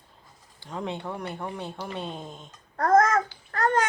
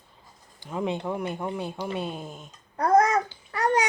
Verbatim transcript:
好美好美好美好美。